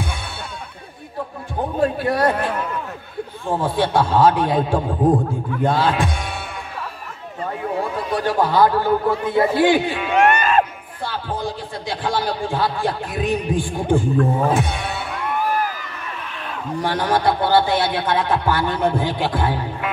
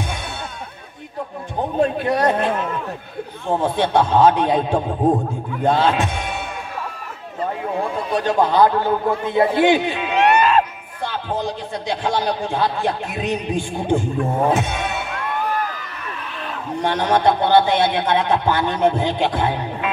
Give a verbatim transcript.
ई तो कुछ हो नहीं के समस्या तो हार्ड आइटम हो दीदी यार भाई हो तो को जब हार्ड लोगो दिया जी साफ हो लगे से देखला में बुझा दिया क्रीम बिस्कुट हियो मनवा तो करत है जे करा का पानी में भे के खाए